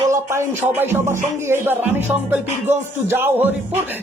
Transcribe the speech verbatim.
pine সবাই সবার সঙ্গে এইবার রানী সংকল পীরগঞ্জ টু যাও হরিপুর